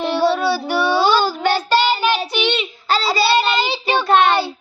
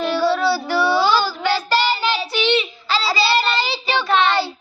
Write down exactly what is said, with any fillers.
গরু দুধ বেচতে এনেছি, আরে দে না একটু খাই।